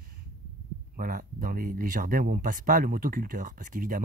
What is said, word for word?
Voilà, dans les, les jardins où on ne passe pas le motoculteur, parce qu'évidemment,